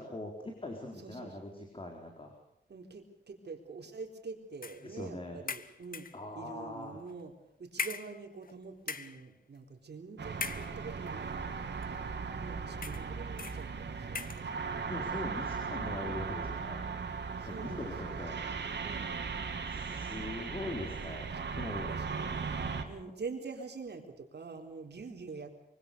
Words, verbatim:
こう蹴ったりするんですよね、鍋チッカーレなんか。うん、蹴ってこう押さえつけてね、ですよね、やっぱり、うん、いるのも内側にこう保ってるのなんか全然やったことない。もうそれぐらいになっちゃったんですよ。でもそれを見せてもらえるわけですよね。その人ですよね。すごいですね。でも、うん、全然走んない子とかもうギュウギュウやって